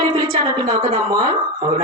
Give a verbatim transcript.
పిలిచి అన్నట్టు కాకదమ్మా.